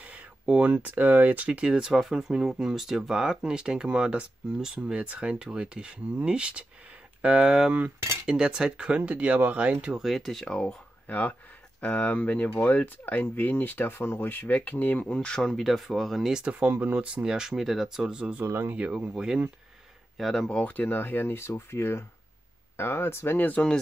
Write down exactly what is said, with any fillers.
Und äh, jetzt steht hier zwar fünf Minuten müsst ihr warten. Ich denke mal, das müssen wir jetzt rein theoretisch nicht. Ähm, in der Zeit könntet ihr aber rein theoretisch auch, ja, ähm, wenn ihr wollt, ein wenig davon ruhig wegnehmen und schon wieder für eure nächste Form benutzen. Ja, schmiert ihr das so, so, so lange hier irgendwo hin. Ja, dann braucht ihr nachher nicht so viel, ja, als wenn ihr so eine